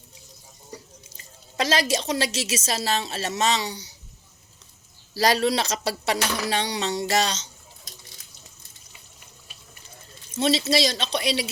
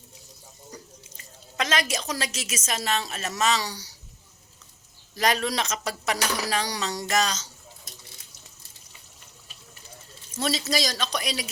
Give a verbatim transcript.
Palagi ako nagigisa ng alamang, lalo na kapag panahon ng mangga. Ngunit ngayon ako ay nag